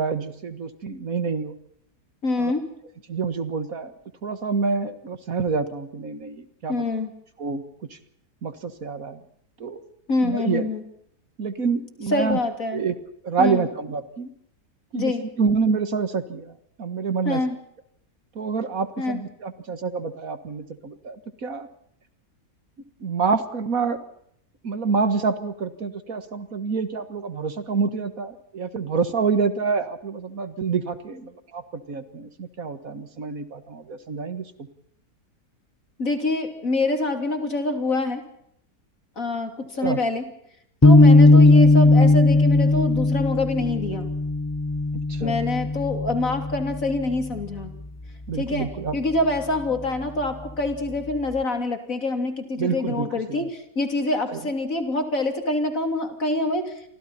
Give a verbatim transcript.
जिससे दोस्ती नई नहीं हो, अ, हुँ। ऐसी चीज़ें मुझे बोलता है, तो थोड़ा-सा मैं मतलब सहम जाता हूँ कि नहीं, नहीं, क्या पता हुँ। कुछ हो, कुछ मकसद से आ रहा है, तो हुँ, हुँ, वही है। हुँ, हुँ। लेकिन मैं सही बात है। आपसे एक राय लेना हुँ। चाहूँगा आपकी, कि जी। जैसे कि उन्होंने मेरे साथ ऐसा किया, अब मेरे मन में ऐसा हाँ। तो अगर आपके साथ हाँ। जैसे आपने चाचा का बताया, आपने मित्र का बताया, तो क्या माफ़ करना मतलब माफ़ जैसे आप लोग करते हैं, तो क्या इसका मतलब ये है कि आप लोगों का भरोसा कम होते जाता है? या फिर भरोसा वही रहता है, आप लोग बस अपना दिल दिखा के मतलब माफ़ करते जाते हैं? इसमें क्या होता है? मैं समझ नहीं पाता हूँ, आप ज़रा समझाएँगे इसको? देखिए, मेरे साथ भी ना कुछ ऐसा हुआ है अ, कुछ समय अच्छा। पहले, तो मैंने अच्छा, तो अच्छा। ये सब ऐसा देख के मैंने तो दूसरा मौका भी नहीं दिया। अच्छा। मैंने तो अ, माफ़ करना सही नहीं समझा, ठीक बिल्कुल, है? बिल्कुल, आप क्योंकि जब ऐसा होता है ना, तो आपको कई चीज़ें फिर नज़र आने लगती हैं कि हमने कितनी चीज़ें बिल्कुल, इग्नोर बिल्कुल, करी सही थी, बात। ये चीज़ें अब सही से बात। नहीं थी, ये बहुत पहले से कहीं न कम ह कहीं हमें